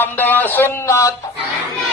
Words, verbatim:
Hamdallah sunnat.